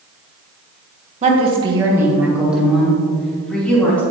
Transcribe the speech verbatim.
Let this be your name, my golden one, for you are